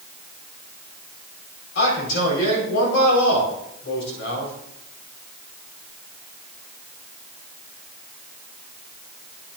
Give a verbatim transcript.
I can tell a Yank one mile off, boasted Alf.